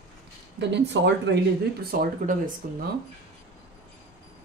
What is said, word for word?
ఇంకా నేను సాల్ట్ వేయలేదు, ఇప్పుడు సాల్ట్ కూడా వేసుకుందాం.